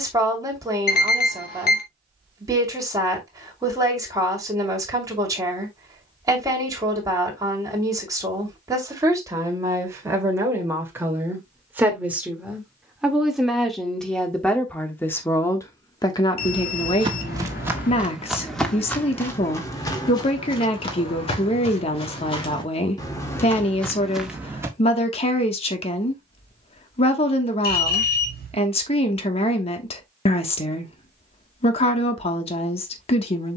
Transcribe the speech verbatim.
sprawled limp on a sofa. Beatrice sat, with legs crossed in the most comfortable chair, and Fanny twirled about on a music stool. "That's the first time I've ever known him off-color," said Wistuba. "I've always imagined he had the better part of this world that could not be taken away from him." "Max, you silly devil, you'll break your neck if you go careering down the slide that way." Fanny, a sort of Mother Carey's chicken, revelled in the row and screamed her merriment. Kara stared. Ricardo apologized good-humoredly.